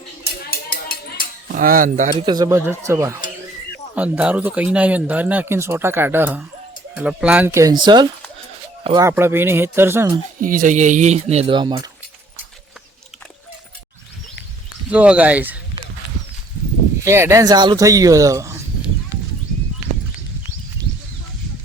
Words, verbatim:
હા અંધારી તો જબરજસ્ત છે બા. અંધારું તો કંઈ ના અંધાર નાખીને સોટા કાઢે હા એટલે પ્લાન કેન્સલ. હવે આપણા ભાઈને હેતર છે ને એ જઈએ એ નેદવા માટે. જો ગાઈસ હેડેન્સ ચાલુ થઈ ગયો છે.